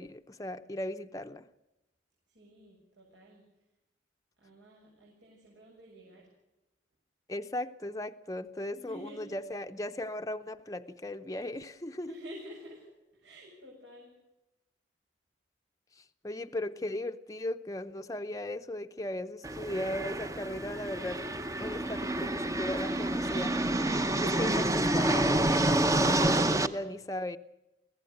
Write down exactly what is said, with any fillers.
o sea, ir a visitarla. Sí, total. Además, ahí tienes siempre donde llegar. Exacto, exacto. Entonces uno ya se, ya se ahorra una plática del viaje. Total. Oye, pero qué divertido, que no sabía eso de que habías estudiado esa carrera, la verdad, honestamente ni siquiera la conocía. Estoy muy contenta, ella ni sabe.